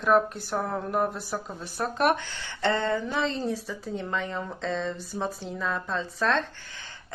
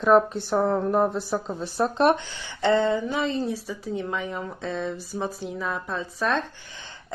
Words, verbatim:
kropki są no, wysoko, wysoko, no i niestety nie mają wzmocnień na palcach.